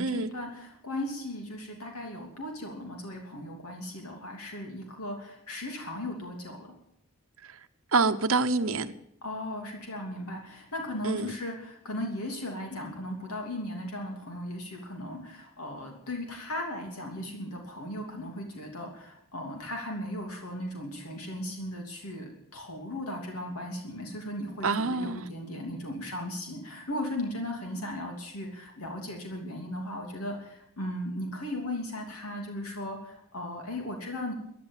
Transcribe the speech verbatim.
这一段关系就是大概有多久了吗？作为朋友关系的话，是一个时长有多久了？呃，不到一年。哦，是这样，明白。那可能就嗯。是可能也许来讲，可能不到一年的这样的朋友，也许可能，呃，对于他来讲，也许你的朋友可能会觉得，呃，他还没有说那种全身心的去投入到这段关系里面，所以说你会觉得有一哦。点点那种伤心。如果说你真的很想要去了解这个原因的话，我觉得，嗯，你可以问一下他，就是说，呃，诶，我知道你